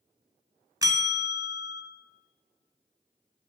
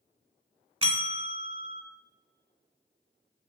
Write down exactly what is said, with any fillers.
(no speech)